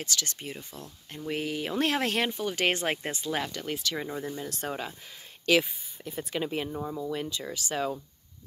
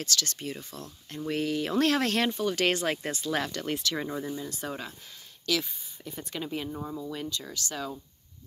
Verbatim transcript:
It's just beautiful. And we only have a handful of days like this left, at least here in northern Minnesota, if, if it's going to be a normal winter. So